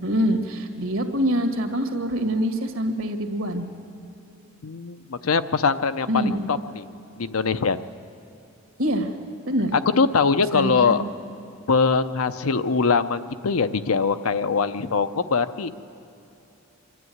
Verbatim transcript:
Hmm, dia punya cabang seluruh Indonesia sampai ribuan. Maksudnya pesantren yang paling hmm. top nih di Indonesia. Iya, benar. Aku tuh taunya kalau penghasil ulama gitu ya di Jawa kayak Wali Songo berarti